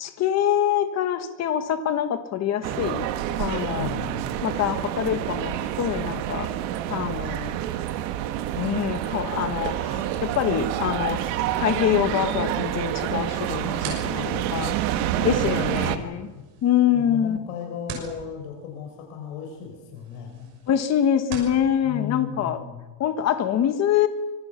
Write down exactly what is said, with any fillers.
地形からしてお魚が取りやすい、あの、またホタルイカも特になんか、あの、うん、ほあの、やっぱり、あの、太平洋側とは全然違う種類の魚ですよね。うん。北海道どこもお魚美味しいですよね。美味しいですね。なんか、ほんと、あとお水